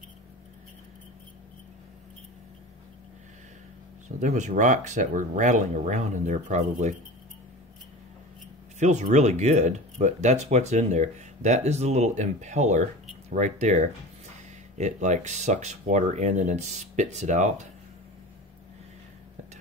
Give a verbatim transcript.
So there was rocks that were rattling around in there probably. Feels really good, but that's what's in there. That is the little impeller right there. It like sucks water in and then spits it out.